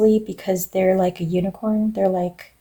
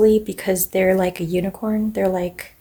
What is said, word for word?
because they're like a unicorn. They're like